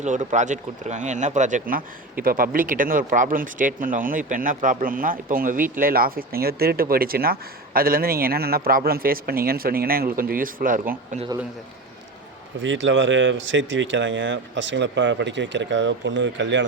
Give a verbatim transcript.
இதில் ஒரு ப்ராஜெக்ட் கொடுத்துருக்காங்க. என்ன ப்ராஜெக்ட்னா, இப்போ பப்ளிக் கிட்டேருந்து ஒரு ப்ராப்ளம் ஸ்டேட்மெண்ட் வாங்கணும். இப்போ என்ன ப்ராப்ளம்னா, இப்போ உங்கள் வீட்டில் இல்லை ஆஃபீஸ் நீங்கள் திருட்டு போயிடுச்சுன்னா அதுலேருந்து நீங்கள் என்னென்ன ப்ராப்ளம் ஃபேஸ் பண்ணீங்கன்னு சொன்னீங்கன்னா எங்களுக்கு கொஞ்சம் யூஸ்ஃபுல்லாக இருக்கும். கொஞ்சம் சொல்லுங்கள் சார். வீட்டில் வர சேர்த்து வைக்கிறாங்க, பசங்களை ப படிக்க வைக்கிறதுக்காக, பொண்ணு கல்யாணம்